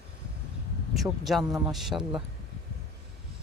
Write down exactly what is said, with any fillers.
Çok canlı maşallah.